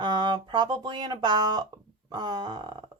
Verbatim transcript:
uh, probably in about uh,